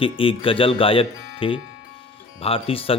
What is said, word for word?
के एक गज़ल गायक थे। भारतीय